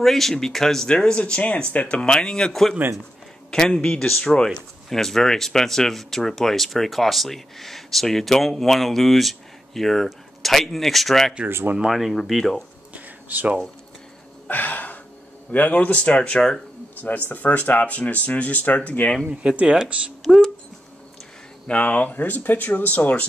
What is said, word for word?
because there is a chance that the mining equipment can be destroyed, and it's very expensive to replace, very costly. So you don't want to lose your Titan extractors when mining rubido. So we gotta go to the start chart. So that's the first option. As soon as you start the game, you hit the X. Boop. Now here's a picture of the solar system.